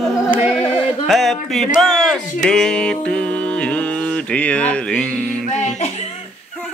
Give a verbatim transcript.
Happy birthday to you, dear.